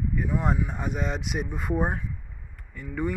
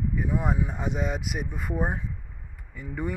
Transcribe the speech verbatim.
You know, and as I had said before, in doing